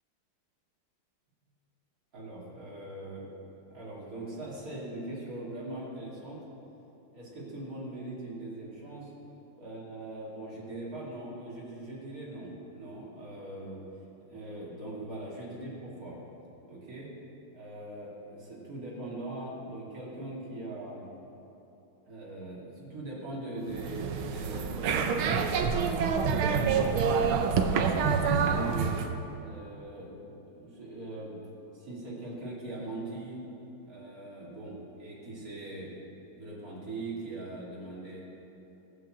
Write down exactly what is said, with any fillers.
Alors, euh, alors, donc ça, c'est une question vraiment intéressante. Est-ce que tout le monde mérite une deuxième chance? Euh, bon, je dirais pas non. Je, je dirais non. Non. Euh, euh, donc voilà, je vais te dire pourquoi. OK? Euh, c'est tout dépendant de quelqu'un qui a. Euh, tout dépend de, de, de- euh, si c'est quelqu'un qui a menti, euh, bon, et qui s'est repenti, qui a demandé